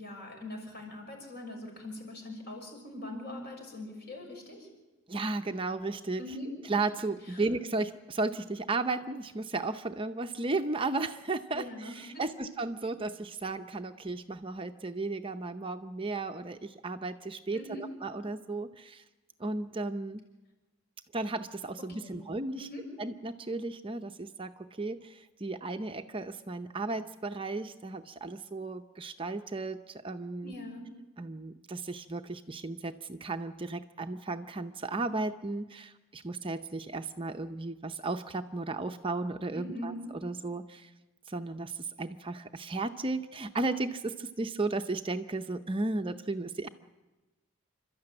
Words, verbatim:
Ja, in der freien Arbeit zu sein, also du kannst dir wahrscheinlich aussuchen, wann du arbeitest und wie viel, richtig? Ja, genau, richtig. Mhm. Klar, zu wenig soll ich sollte ich nicht arbeiten. Ich muss ja auch von irgendwas leben, aber Ja. es ist schon so, dass ich sagen kann: „Okay, ich mache mal heute weniger, mal morgen mehr oder ich arbeite später noch Mhm. mal oder so.“ Und, ähm, dann habe ich das auch so 'n bisschen Okay. räumlich Mhm. getrennt natürlich, ne, dass ich sage: „Okay, die eine Ecke ist mein Arbeitsbereich, da habe ich alles so gestaltet, ähm, Ja. ähm, dass ich wirklich mich hinsetzen kann und direkt anfangen kann zu arbeiten. Ich muss da jetzt nicht erst mal irgendwie was aufklappen oder aufbauen oder irgendwas oder Mhm. so, sondern das ist einfach, äh, fertig. Allerdings ist es nicht so, dass ich denke so: „Äh, da drüben ist die